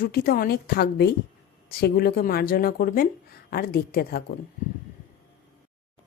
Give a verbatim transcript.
ত্রুটি তো অনেক থাকবেই, সেগুলোকে মার্জনা করবেন আর দেখতে থাকুন।